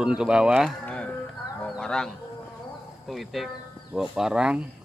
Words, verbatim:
Turun ke bawah. Bawa parang. Tuh itik. Bawa parang.